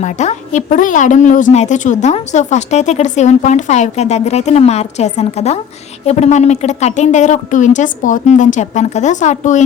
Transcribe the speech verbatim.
అన్నమాట. ఇప్పుడు ఈ అడుగు లూజ్ని అయితే చూద్దాం. సో ఫస్ట్ అయితే ఇక్కడ సెవెన్ పాయింట్ ఫైవ్ దగ్గర అయితే నేను మార్క్ చేశాను కదా. ఇప్పుడు మనం ఇక్కడ కటింగ్ దగ్గర ఒక టూ ఇంచెస్ పోతుందని చెప్పాను కదా. సో ఆ టూ